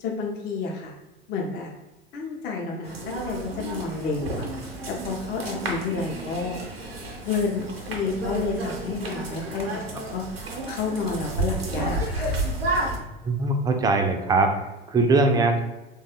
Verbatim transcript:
จนบางทีอะค่ะเหมือนแบบตั้งใจแล้วนะแล้วอะไรก็จะนอนเร็วแต่พอเข้าแอปนี้ทีไรก็เพลินทีก็เลยหลับไม่หลับแล้วก็เข้านอนแล้วก็หลับยากเข้าใจเลยครับคือเรื่องเนี้ย